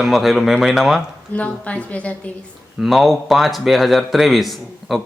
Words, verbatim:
જન્મ થયેલો મે મહિનામાં નવ પાંચ બે હજાર ત્રેવીસ નવ પાંચ બે હજાર ત્રેવીસ.